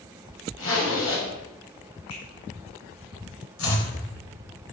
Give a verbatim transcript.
(no speech)